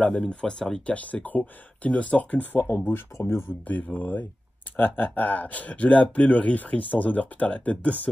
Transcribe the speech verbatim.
Là, même une fois servi, cache ses crocs, qu'il ne sort qu'une fois en bouche pour mieux vous dévorer. Je l'ai appelé le riz frit sans odeur. Putain, la tête de ce